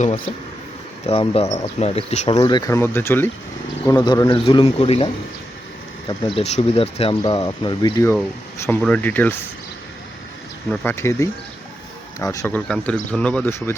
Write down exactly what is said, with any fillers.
আছে। তো আমরা আপনার একটি সরল রেখার মধ্যে চলি, কোনো ধরনের জুলুম করি না। আপনাদের সুবিধার্থে আমরা আপনার ভিডিও সম্পূর্ণ ডিটেলস আপনার পাঠিয়ে দিই। আর সকলকে আন্তরিক ধন্যবাদ ও শুভেচ্ছা।